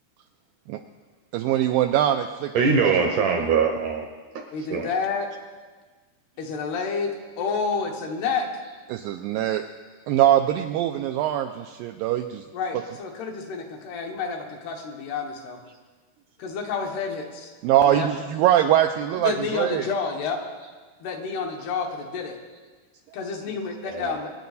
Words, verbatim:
That's when he went down and flicked. You know what I'm talking about. Um, is it that? Is it a leg? Oh, it's a neck. It's his neck. No, but he moving his arms and shit, though. He just right. So it could have just been a concussion. He might have a concussion, to be honest, though. Because look how his head hits. No, yeah. you, you're right, Waxy. Look like that knee on the jaw, yeah. That knee on the jaw could have did it. Because his knee, that, um,